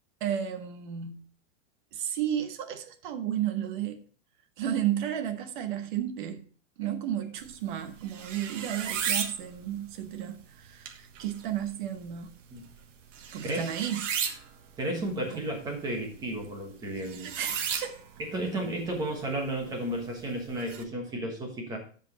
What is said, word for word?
Em, sí, eso, eso está bueno, lo de, lo de entrar a la casa de la gente, ¿no? Como chusma, como ir, ir a ver qué hacen, etcétera. ¿Qué están haciendo? Porque están Tenés, ahí. tenés un perfil bastante delictivo por lo que estoy viendo. Esto, esto, esto podemos hablarlo en otra conversación, es una discusión filosófica